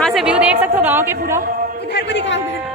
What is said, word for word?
यहाँ से व्यू देख सकते हो गाँव के पूरा। उधर को दिखाओ।